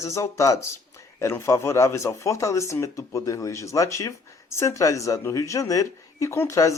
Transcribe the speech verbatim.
exaltados. Eram favoráveis ao fortalecimento do poder legislativo, centralizado no Rio de Janeiro, e contrários